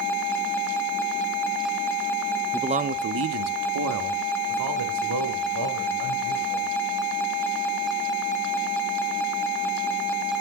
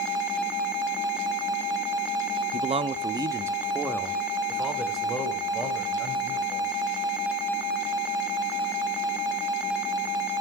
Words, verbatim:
You belong with the legions of toil, with all that is low and vulgar and unbeautiful.